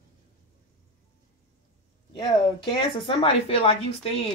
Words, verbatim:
Yeah, Cancer, somebody feel like you staying